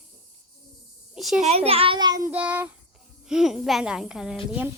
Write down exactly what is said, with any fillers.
Bir şey Kendi aranda. Ben de Ankaralıyım.